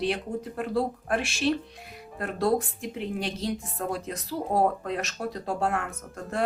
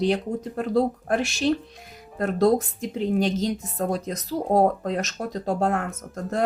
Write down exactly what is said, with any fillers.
rėkauti per daug aršiai, per daug stipriai neginti savo tiesų, o paieškoti to balanso. Tada